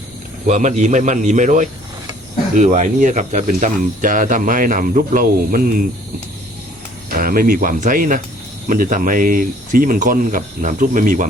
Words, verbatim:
ว่ามันอีไม่มันอีไม่ร้อยคือว่านี่ครับจะเป็นทำจะทำให้นำรูปเรามันอ่าไม่มีความใสนะมันจะทำให้สีมันค้นกับน้ำซุปไม่มีความ